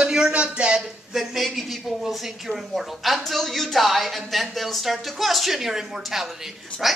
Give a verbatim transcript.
When you're not dead, then maybe people will think you're immortal. Until you die, and then they'll start to question your immortality, right?